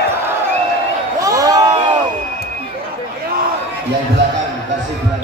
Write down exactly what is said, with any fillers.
Yang belakang kasih belakang.